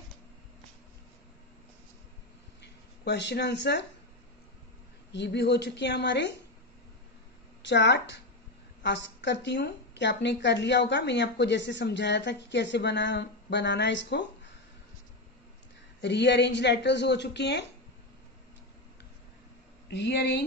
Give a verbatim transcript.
Question answer ये भी हो चुके हैं हमारे। चार्ट आस्क करती हूँ कि आपने कर लिया होगा। मैंने आपको जैसे समझाया था कि कैसे बना बनाना है इसको। रीअरेंज लेटर्स हो चुके हैं। रीअरेंज